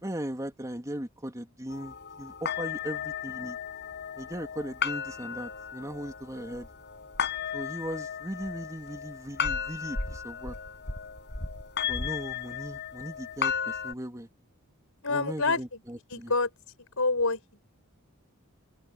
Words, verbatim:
when you're invited and you get recorded doing, he offer you everything you need. You get recorded doing this and that. You now hold it over your head. So he was really, really, really, really, really a piece of work. But no money, money the guy person where where. I'm glad he, he got he got what he